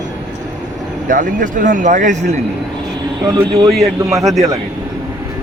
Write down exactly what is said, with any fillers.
ডালিম গাছটা যখন লাগাইছিলেন তখন ওই যে ওই একদম মাথা দিয়ে লাগাই